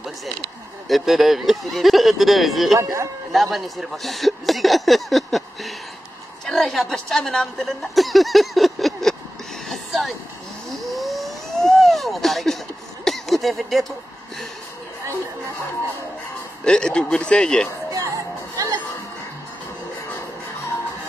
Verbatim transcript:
Bagzeli. Ete devi. Ete devi. Wanda, naba ni sir baka. Ziga. Cerrasha bas cha menam telena. Hasai. Mutare kita. Ute fidetu. Eh, itu gue disaya.